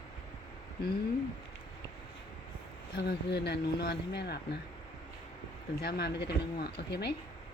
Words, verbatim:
อืมตอนกลางคืนน่ะหนูนอนให้แม่หลับนะตื่นเช้ามาไม่จะได้ไม่ง่วงโอเคไหม